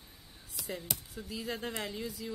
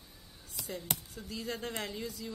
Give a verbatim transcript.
seven. So these are the values you